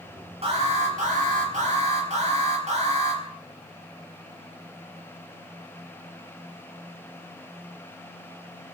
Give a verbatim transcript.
(no speech)